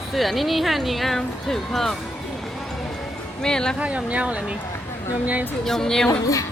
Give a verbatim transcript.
เสือนี่นี่ห่านอีกอ่ะถือเพิ่มแม่แล้วค่ะยอมเย้าแหละนี่ยอมเย้ายอมเย้า